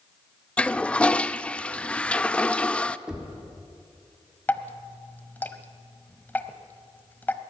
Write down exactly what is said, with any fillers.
(no speech)